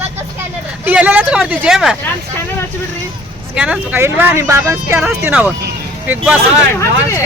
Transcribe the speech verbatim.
ಎಲ್ಲೆಲ್ಲ ಮಾಡ್ತಿ ಜೇವ scanner ಹಚ್ಚಿಬಿಡ್ರಿ scanner ಇಲ್ವಾ ನಿಮ್ಮ ಬಾಬನ್ ಸ್ಕ್ಯಾನರ್ ಹಚ್ತೀವಿ ನಾವು ಬಿಗ್ ಬಾಸ್